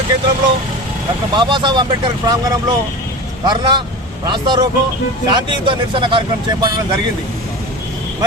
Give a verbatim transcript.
కేంద్రంలో డాక్టర్ బాబాసాహెబ్ అంబేద్కర్ ప్రాంగణంలో ధర్నా, రాస్తారోకో, శాంతియుత నిరసన కార్యక్రమం చేపట్టడం జరిగింది.